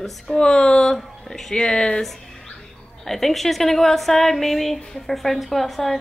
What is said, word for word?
School, there she is. I think she's gonna go outside maybe, if her friends go outside.